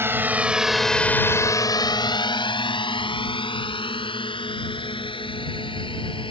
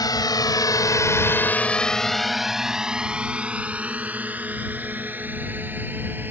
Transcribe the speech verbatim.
(no speech)